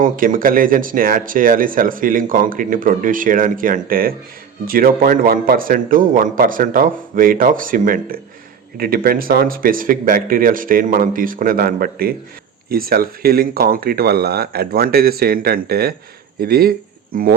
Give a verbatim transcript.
Chemical ఏజెంట్స్ని add చేయాలి self healing కాంక్రీట్ని produce చేయడానికి అంటే zero point one percent to one percent of weight of cement. It depends on specific bacterial strain మనం తీసుకునే దాన్ని బట్టి. ఈ సెల్ఫ్ హీలింగ్ కాంక్రీట్ వల్ల అడ్వాంటేజెస్ ఏంటంటే ఇది